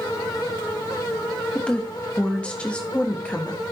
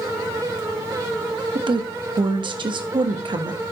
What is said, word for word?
But the words just wouldn't come